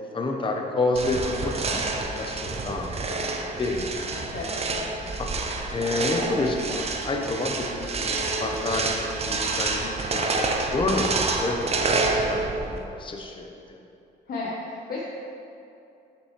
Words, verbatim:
fa notare cose che forse non sono mai ascoltate. E Okay. ma, ehm, mi incuriosisce, hai trovato difficile parlare pubblicamente di emozioni oppure preferisci stare con queste scelte? Eh, ques